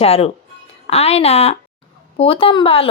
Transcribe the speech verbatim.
ఆయన పూతంబాలో